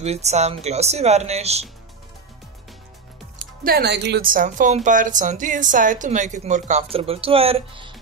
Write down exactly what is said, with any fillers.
with some glossy varnish. Then I glued some foam parts on the inside to make it more comfortable to wear,